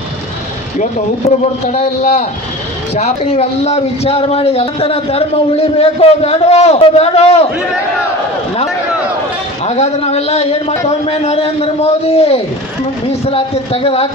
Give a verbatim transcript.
ಇವತ್ತು ಒಬ್ಬರೊಬ್ಬರು ತಡ ಇಲ್ಲ. ಶಾಪ್ ನೀವೆಲ್ಲ ವಿಚಾರ ಮಾಡಿ ಎಲ್ಲರ ಧರ್ಮ ಉಳಿಬೇಕು ಬೇಡೋ ಬೇಡೋ. ಹಾಗಾದ್ರೆ ನಾವೆಲ್ಲ ಏನ್ ಮಾಡ್ತೀವಿ? ನರೇಂದ್ರ ಮೋದಿ ಮೀಸಲಾತಿ ತೆಗೆದು